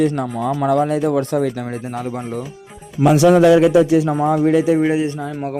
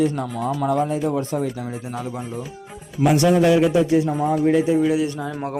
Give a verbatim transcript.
చేసినామా మన వాళ్ళని అయితే వరుస పెట్టినాం వీడైతే నాలుగు బండ్లు మనసంగ దగ్గరికి అయితే వచ్చేసినామా వీడైతే వీడియో చేసినా అని మగ